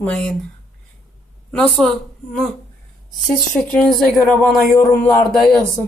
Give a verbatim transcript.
unutmayın. Nasıl? Siz fikrinize göre bana yorumlarda yazın.